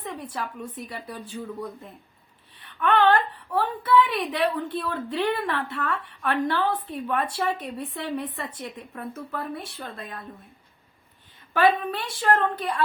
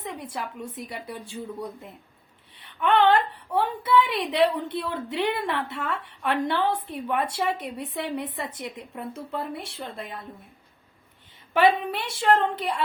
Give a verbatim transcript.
से भी चापलूसी करते और झूठ बोलते हैं। और उनका हृदय उनकी ओर दृढ़ ना था और न उसकी वाचा के विषय में सच्चे थे, परंतु परमेश्वर दयालु है। परमेश्वर उनके